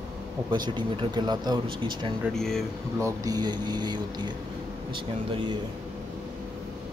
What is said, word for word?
Opacity metre कहलाता है और उसकी स्टैंडर्ड ये ब्लॉक दी गई होती है। इसके अंदर ये